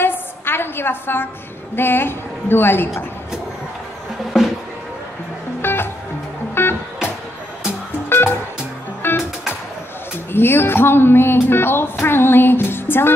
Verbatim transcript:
Es I Don't Give a Fuck de Dua Lipa. You call me all friendly, tell me